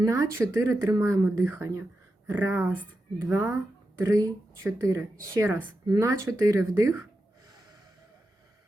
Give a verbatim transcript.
На чотири тримаємо дихання. Раз, два, три, чотири. Ще раз. На чотири вдих.